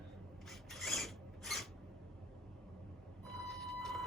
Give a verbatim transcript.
(no speech)